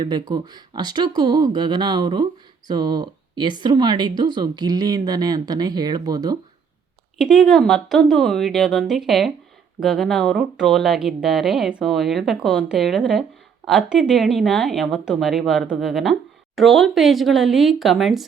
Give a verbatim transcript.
ಹೇಳಬೇಕು. ಅಷ್ಟಕ್ಕೂ ಗಗನ ಅವರು ಸೊ ಹೆಸರು ಮಾಡಿದ್ದು ಸೊ ಗಿಲ್ಲಿಯಿಂದನೇ ಅಂತಲೇ ಹೇಳ್ಬೋದು. ಇದೀಗ ಮತ್ತೊಂದು ವಿಡಿಯೋದೊಂದಿಗೆ ಗಗನ ಅವರು ಟ್ರೋಲ್ ಆಗಿದ್ದಾರೆ. ಸೊ ಹೇಳಬೇಕು ಅಂತ ಹೇಳಿದ್ರೆ ಅತಿ ದೇಣಿನ ಯಾವತ್ತೂ ಮರಿಬಾರ್ದು ಗಗನ. Troll ಪೇಜ್ಗಳಲ್ಲಿ comments